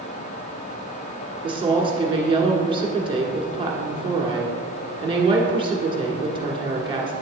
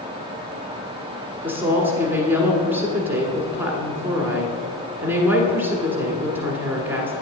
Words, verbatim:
The salts give a yellow precipitate with platinum chloride, and a white precipitate with tartaric acid.